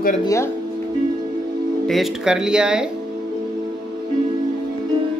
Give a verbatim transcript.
कर दिया, टेस्ट कर लिया है।